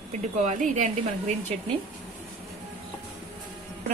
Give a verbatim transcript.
పిండుకోవాలి. ఇదే అండి మన గ్రీన్ చట్నీ.